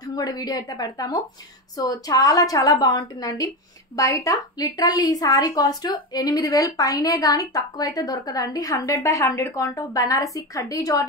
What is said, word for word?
మొత్తం కూడా వీడియో అయితే పెడతాము. సో చాలా చాలా బాగుంటుందండి. బయట లిటరల్లీ ఈ శారీ కాస్ట్ ఎనిమిది వేలు పైనే కానీ తక్కువ అయితే దొరకదండి. Hundred by hundred count of Banarasi khaddi georgette